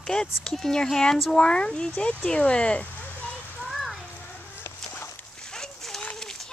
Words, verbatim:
It's keeping your hands warm. You did do it.